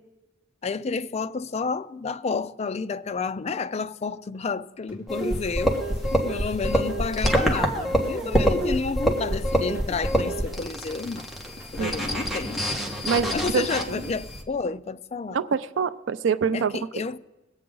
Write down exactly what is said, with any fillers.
Aí eu tirei foto só da porta ali, daquela, né? Aquela foto básica ali do Coliseu. Pelo menos eu não pagava nada. Eu também não tinha nenhuma vontade assim, de entrar e conhecer o Coliseu, não. Eu não tenho. Mas, Mas você já, já... Oi, pode falar. Não, pode falar. Você ia perguntar é alguma coisa. Eu...